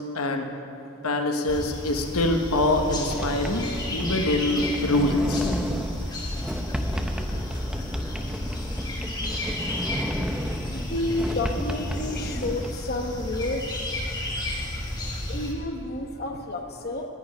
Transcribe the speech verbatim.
and palaces is still awe-inspiring even in ruins. The documentary showed some real area views of Luxor